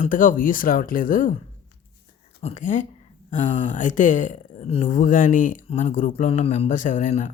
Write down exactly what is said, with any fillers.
అంతగా వ్యూస్ రావట్లేదు. ఓకే, అయితే నువ్వు కానీ మన గ్రూప్లో ఉన్న మెంబర్స్ ఎవరైనా